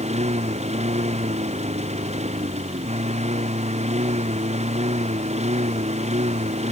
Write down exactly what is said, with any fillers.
(no speech)